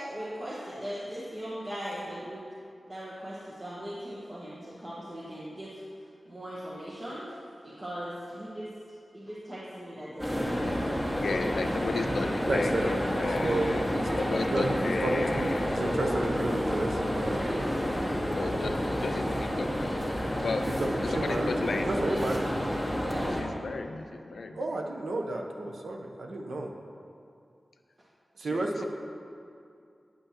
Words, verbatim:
requested, there's this young guy in the group that requested, so I'm waiting for him to come so we can give more information, because he just he just texted me that this. Yeah, like nobody's done it. Like, nobody's done it. So trust them to do this. Well, somebody's put like. She's married. She's married. Oh, I didn't know that. Oh, sorry, I didn't know. Seriously?